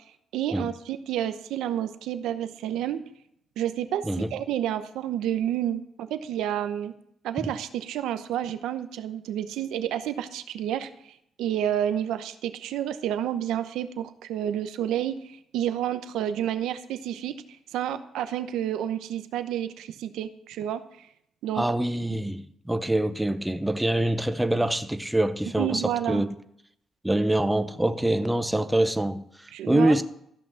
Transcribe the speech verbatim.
Et Mmh. ensuite, il y a aussi la mosquée Bab el-Salem. Je sais pas si elle, Mhm. elle est en forme de lune. En fait, il y a, hum, en fait, l'architecture en soi, j'ai pas envie de dire de bêtises, elle est assez particulière. Et euh, niveau architecture, c'est vraiment bien fait pour que le soleil y rentre euh, d'une manière spécifique, sans, afin qu'on n'utilise pas de l'électricité, tu vois. Donc, Ah oui, ok, ok, ok. Donc il y a une très très belle architecture qui fait en oui, sorte voilà, que la lumière rentre. Ok, non, c'est intéressant. tu Oui, oui, vois.